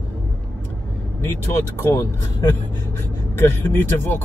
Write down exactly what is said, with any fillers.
Niet tot kon. Niet te